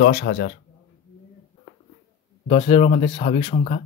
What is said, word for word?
দশ হাজার দশ হাজার আমাদের স্বাভাবিক সংখ্যা।